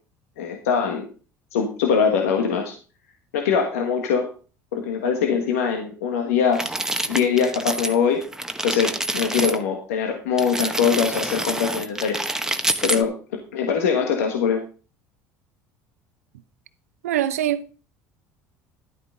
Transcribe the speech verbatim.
eh, estaban súper baratas la última vez. No quiero gastar mucho, porque me parece que encima en unos días, diez días capaz me voy, entonces no quiero como tener muchas cosas para hacer compras innecesarias. Pero me parece que con esto está súper bien. Bueno, sí.